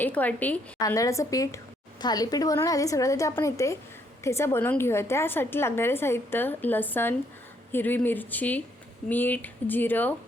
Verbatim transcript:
एक वाटी तांदळाचं पीठ। थालीपीठ बनवण्याआधी सगळ्यात आपण इथे ठेचा बनवून घेऊया। त्यासाठी लागणारे साहित्य लसण, हिरवी मिरची, मीठ, जिरं,